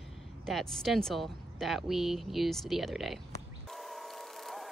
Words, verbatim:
that stencil that we used the other day.